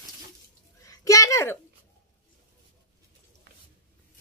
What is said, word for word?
क्या करो